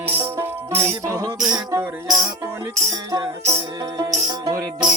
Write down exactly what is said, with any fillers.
দুই তহবে তোর আপন কে আছে ওরে দুই